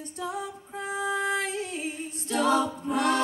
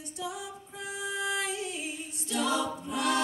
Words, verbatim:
Stop crying. Stop crying.